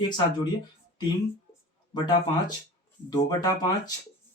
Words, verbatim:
एक साथ जोड़िए, तीन बटा पांच, दो बटा पांच,